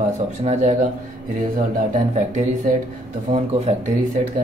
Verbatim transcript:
पास option आ जाएगा erase all data in factory reset. तो phone को फैक्ट्री रीसेट कर